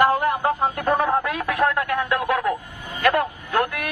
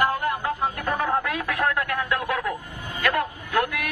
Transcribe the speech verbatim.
তাহলে আমরা শান্তিপূর্ণভাবেই বিষয়টাকে হ্যান্ডেল করব এবং যদি